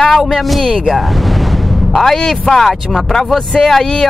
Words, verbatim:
Tchau, minha amiga. Aí, Fátima, pra você aí,